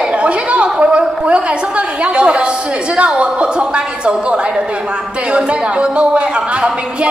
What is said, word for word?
我觉得我我我有感受到你要做的事。你知道我我从哪里走过来的，对吗？对，我知道。You know where I'm coming from.